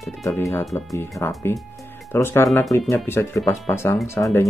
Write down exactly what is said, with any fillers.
jadi terlihat lebih rapi. Terus karena klipnya bisa dilepas pasang, seandainya